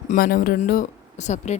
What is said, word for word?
మనం రెండు సపరేట్